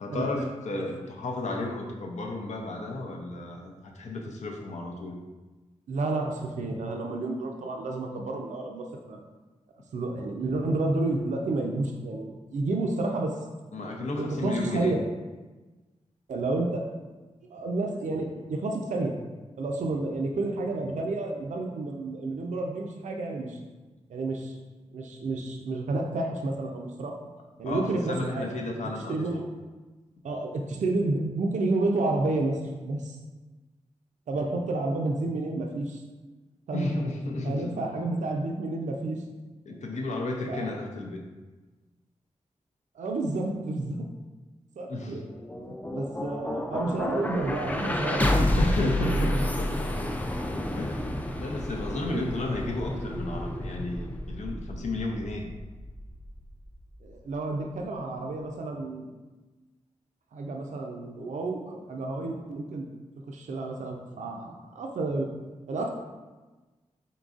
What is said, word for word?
هتعرف ت- تحافظ عليهم او تكبرهم بقى بعدها، ولا هت- هتحب تصرفهم على طول؟ لا لا، اصرف ايه؟ انا أنا مليون دولار طبعا لازم اكبرهم الاول قبل ما اصرف. أنا اصل يعني مليون دولار دول دلوقتي ما يجيبوش، يعني يجيبوا الصراحه بس هما اكلهم خمسين يخلصوا مليون في جنيه. ثانيه. لو انت الناس يعني يخلصوا في ثانيه. اللي اقصده ان يعني كل حاجه بقت غاليه لدرجه ان المليون دولار دي مش حاجه، يعني مش يعني مش مش مش مش غلاء فاحش مثلا او اسراف. يعني اه، في ممكن الزمن يخلصوا اللي احنا عادي، فيه ده ممكن فعلا تشتري اه. بيهم. اه تشتري بيهم، ممكن يجيبوا بيته عربيه مثلا بس. طب هنحط العربيه بنزين منين؟ مفيش. طب هندفع الحاجات بتاع البيت منين؟ مفيش. انت تجيب العربية ف تركنها تحت البيت. اه بالظبط بالظبط. صح. بس آه لا، مش عايز اقول برضه عربيه صغيره يعني. لا بس اظن مليون دولار هيجيبوا اكتر من عربية، يعني مليون خمسين مليون جنيه. لو هنتكلم على عربيه مثلا، حاجه مثلا واو او حاجه هاي، ممكن تخش لها مثلا في ع- في الاف